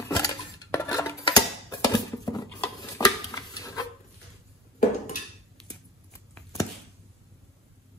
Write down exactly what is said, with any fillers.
(no speech)